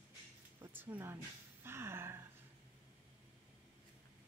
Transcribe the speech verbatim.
for two ninety-five.